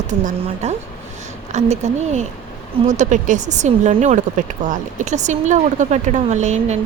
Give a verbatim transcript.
అవుతుందన్నమాట. అందుకని మూత పెట్టేసి సిమ్లోనే ఉడకపెట్టుకోవాలి. ఇట్లా సిమ్లో ఉడకపెట్టడం వల్ల ఏంటంటే